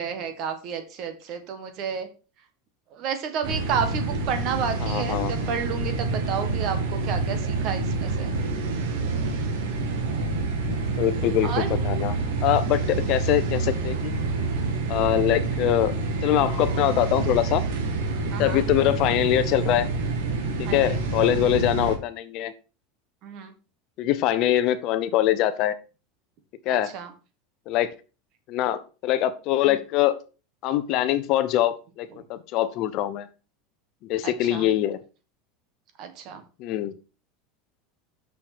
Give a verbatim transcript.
है काफी अच्छे अच्छे, तो मुझे वैसे तो अभी काफी बुक पढ़ना बाकी हाँ है, हाँ। जब पढ़ लूंगी तब बताऊंगी आपको क्या क्या सीखा इसमें से। बिल्कुल बिल्कुल और बताना। बट कैसे कह सकते हैं कि लाइक चलो मैं आपको अपना बताता हूँ थोड़ा सा। जैसे अभी हाँ। तो मेरा फाइनल ईयर चल रहा है। ठीक हाँ है। जी। कॉलेज वॉलेज जाना होता नहीं है, हम्म। क्योंकि फाइनल ईयर में कौन ही कॉलेज जाता है। ठीक है। अच्छा। तो लाइक ना, तो लाइक अब तो हम्म। Like I am planning for job, like मतलब जॉब ढूंढ रहा हूँ मैं। बेसिकली अच्छा। यही है। अच्छा। हम्म।